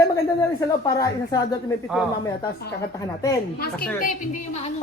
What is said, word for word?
Maganda na rin sa loob para isasarado natin may pituan oh. mamaya, tapos oh. kakantahan natin. Masking tape, hindi yung maano.